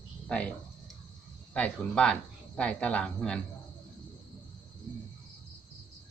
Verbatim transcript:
ใต้ใต้ถุนบ้านใต้ตารางเฮือน